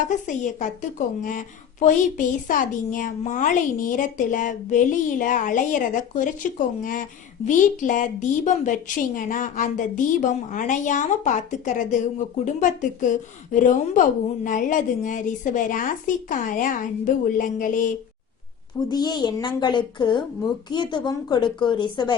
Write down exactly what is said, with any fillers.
செய்ய கத்துக்கோங்க. பொய் பேசாதீங்க. மாலை நேரத்துல வெளியில அலையிறத குறைச்சிக்கோங்க. வீட்டில் தீபம் வச்சிங்கன்னா அந்த தீபம் அணையாம பார்த்துக்கிறது உங்க குடும்பத்துக்கு ரொம்பவும் நல்லதுங்க. ரிஷப ராசிக்கார அன்பு உள்ளங்களே, புதிய எண்ணங்களுக்கு முக்கியத்துவம் கொடுக்கும் ரிஷப